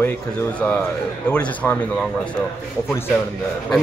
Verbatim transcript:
Because it was, uh, it would have just harmed me in the long run. So one forty-seven in the.